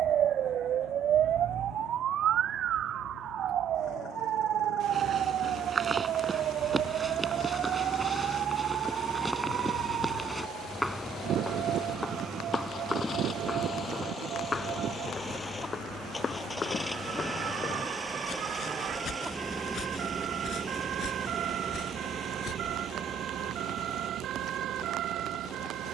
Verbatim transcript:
(no speech)